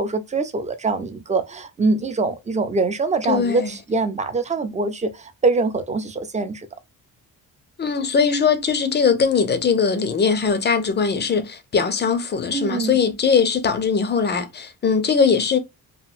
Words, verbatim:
或者说追求的这样的一个，嗯，一种一种人生的这样的一个对。体验吧，就他们不会去被任何东西所限制的。嗯，所以说就是这个跟你的这个理念还有价值观也是比较相符的，是吗？所嗯。以这也是导致你后来嗯，这个也是